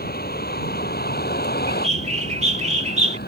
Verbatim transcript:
(no speech)